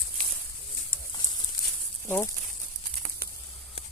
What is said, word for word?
Oh.